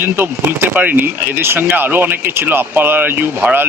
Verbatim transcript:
পর্যন্ত ভুলতে পারিনি। এদের সঙ্গে আরও অনেকে ছিল, আপ্পালারাজু, ভাড়াল